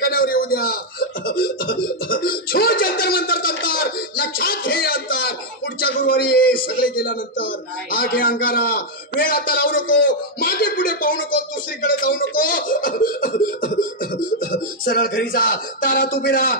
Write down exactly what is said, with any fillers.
कणवरे उद्या छोट जंतर मंतर तंतर लक्षात घे अंतर पुढच्या गुरुवारी सगळे गेल्यानंतर आगे अंगारा वेळ आता लावू नको मागे पुढे पाहू नको दुसरीकडे जाऊ नको सरळ घरी जा तारा तू बिरा